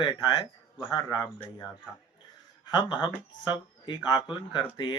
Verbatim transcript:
बैठा है वहां राम नहीं आता। हम हम सब एक आकलन करते हैं